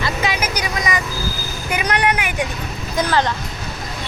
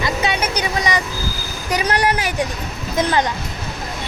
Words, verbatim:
అక్క అంటే తిరుమల తిరుమలనే అవుతుంది తిరుమల